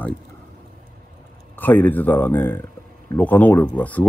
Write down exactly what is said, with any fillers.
はい。貝入れてたらね、ろ過能力がすごい